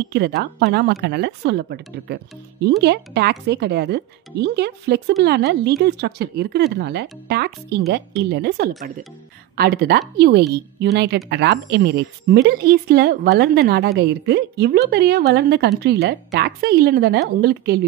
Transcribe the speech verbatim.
இருக்கிறதா பனாமா கனல்ல சொல்லப்பட்டு இருக்கு. இங்க டாக்ஸே கிடையாது. இங்க ஃபிளெக்சிபிளான லீகல் ஸ்ட்ரக்சர் இருக்கிறதுனால டாக்ஸ் இங்க இல்லைன்னு சொல்லப்படுது. அடுத்ததா UAE, United Arab Emirates. Middle ஈஸ்ட்ல வளர்ந்த நாடாக இருக்கு. இவ்வளோ பெரிய வளர்ந்த கண்ட்ரியில டாக்ஸே இல்லைன்னு தானே உங்களுக்கு கேள்வி